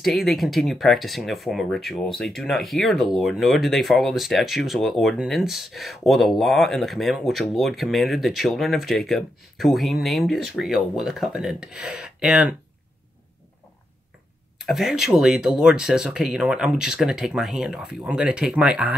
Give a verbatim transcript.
day they continue practicing their former rituals. They do not hear the Lord, nor do they follow the statutes or ordinance or the law and the commandment which the Lord commanded the children of Jacob, who he named Israel, with a covenant. And eventually the Lord says, okay, you know what? I'm just going to take my hand off you. I'm going to take my eye